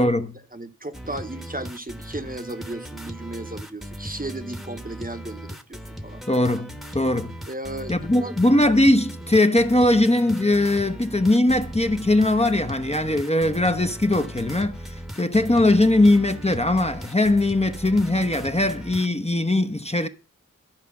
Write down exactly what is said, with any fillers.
Doğru. Hani çok daha ilkel bir şey. Bir kelime yazabiliyorsun, bir cümle yazabiliyorsun. Kişiye de değil, komple genel gönderip diyorsun falan. Doğru, doğru. Ee, ya bu, bunlar değil, teknolojinin e, bir de nimet diye bir kelime var ya hani yani e, biraz eski de o kelime. E, teknolojinin nimetleri ama her nimetin her ya da her iyi iyinin içeri